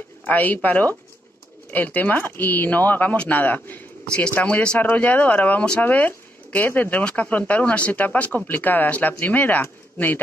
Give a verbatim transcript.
ahí paró el tema y no hagamos nada. Si está muy desarrollado, ahora vamos a ver que tendremos que afrontar unas etapas complicadas. La primera, necesitamos